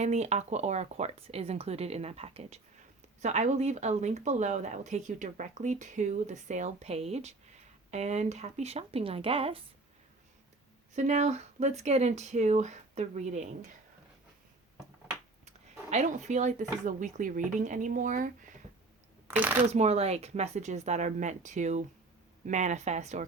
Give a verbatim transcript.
and the Aqua Aura quartz is included in that package. So I will leave a link below that will take you directly to the sale page, and happy shopping, I guess. So now let's get into the reading. I don't feel like this is a weekly reading anymore. It feels more like messages that are meant to manifest or